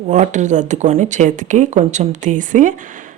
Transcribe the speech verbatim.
water అద్దుకొని చేతికి కొంచెం తీసి